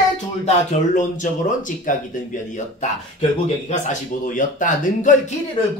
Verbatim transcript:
둘 다 결론적으로는 직각이등변이었다. 결국 여기가 사십오 도였다는 걸 길이를